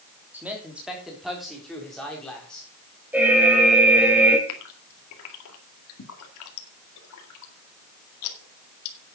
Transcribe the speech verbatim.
Smith inspected Pugsy through his eyeglass.